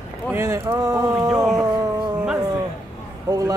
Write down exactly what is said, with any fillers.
Oj, oj, oj, mazy.